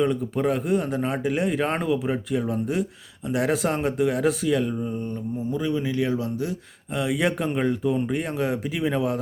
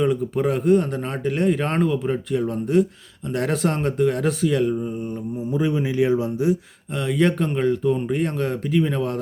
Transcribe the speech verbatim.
பிறகு அந்த நாட்டில் இராணுவ புரட்சிகள் வந்து அந்த அரசாங்கத்துக்கு அரசியல் முறிவு நிலைகள் வந்து இயக்கங்கள் தோன்றி அங்கே பிரிவினவாதம்